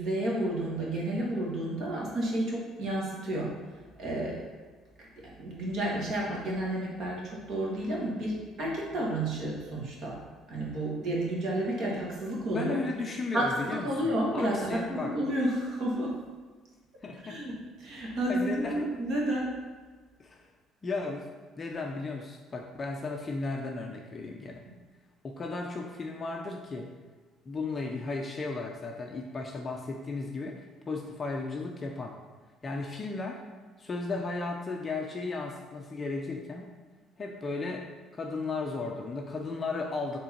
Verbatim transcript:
yüzeye vurduğunda, genele vurduğunda aslında şeyi çok yansıtıyor. Ee, güncel şey yapmak, genellemek belki çok doğru değil ama bir erkek davranışı sonuçta. Hani bu diye güncellemek yani haksızlık oluyor. Ben öyle düşünmüyorum. Haksızlık oluyor. Biraz haksızlık oluyor. Neden? Neden? Ya neden biliyor musun? Bak ben sana filmlerden örnek vereyim gene. O kadar çok film vardır ki bununla ilgili, hayır şey olarak zaten ilk başta bahsettiğimiz gibi pozitif ayrımcılık yapan. Yani filmler sözde hayatı, gerçeği yansıtması gerekirken hep böyle kadınlar zor durumda, kadınları aldık